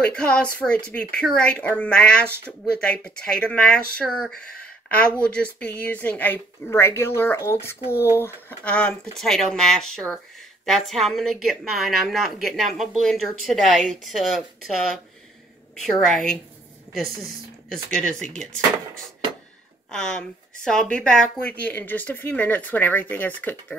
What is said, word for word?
It calls for it to be pureed or mashed with a potato masher. I will just be using a regular old school um, potato masher. That's how I'm going to get mine. I'm not getting out my blender today to, to puree. This is as good as it gets, folks. Um, so I'll be back with you in just a few minutes when everything is cooked through.